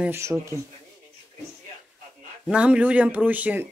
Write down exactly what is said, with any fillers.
Я в шоке. Нам, людям, проще